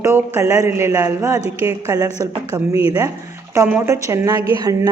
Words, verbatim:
Tomato colour ಇರಲಿಲ್ಲ ಅಲ್ವಾ, ಅದಕ್ಕೆ ಕಲರ್ ಸ್ವಲ್ಪ ಕಮ್ಮಿ ಇದೆ. ಟೊಮೊಟೊ ಚೆನ್ನಾಗಿ ಹಣ್ಣಾಗಿ